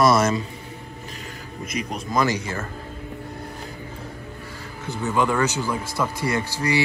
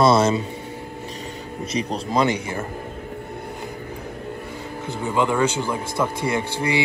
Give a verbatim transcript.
time, which equals money here, because we have other issues like a stuck T X V.